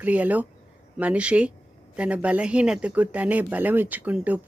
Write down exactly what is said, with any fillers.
ప్రక్రియలో మనిషి తన బలహీనతకు తనే బలం ఇచ్చుకుంటూ